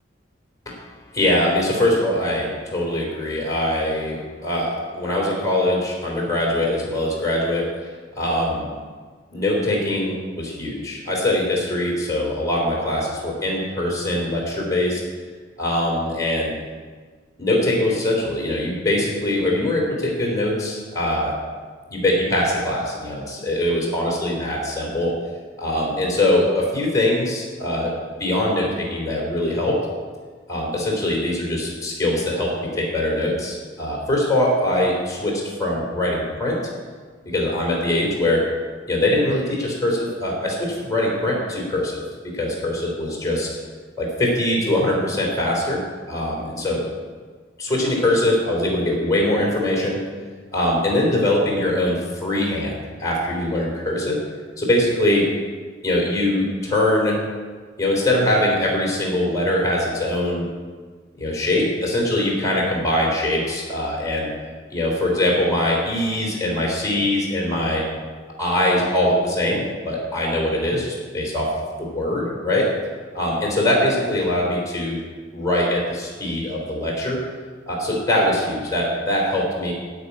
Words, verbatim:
Yeah, okay, so first of all, I totally agree. I uh, when I was in college, undergraduate as well as graduate, um, note-taking was huge. I studied history, so a lot of my classes were in-person, lecture-based, um, and note-taking was essential. You know, you basically if you were able to take good notes, uh, you bet you passed the class. You know, it's it was honestly that simple. Um, and so a few things, uh, beyond note-taking that really helped. Um, essentially, these are just skills that help me take better notes. Uh, first of all, I switched from writing print because I'm at the age where you know they didn't really teach us cursive. Uh, I switched from writing print to cursive because cursive was just like fifty to one hundred percent faster. Um, and so switching to cursive, I was able to get way more information. Um, and then developing your own freehand after you learn cursive. So basically, you know, you turn you know, instead of having every single letter has its own, you know, shape, essentially you kind of combine shapes. Uh, and, you know, for example, my E's and my C's and my I's all look the same, but I know what it is just based off of the word, right? Um, and so that basically allowed me to write at the speed of the lecture. Uh, so that was huge. That that helped me